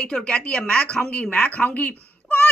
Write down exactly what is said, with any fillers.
और कहती है मैं खाऊंगी मैं खाऊंगी।